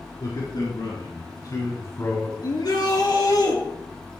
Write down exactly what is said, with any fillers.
Look at them run to and fro. No!